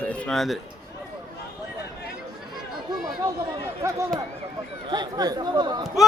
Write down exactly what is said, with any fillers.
ما ادري.